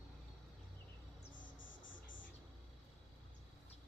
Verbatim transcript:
(no speech)